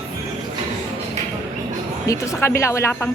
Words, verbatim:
Dito sa kabila wala pang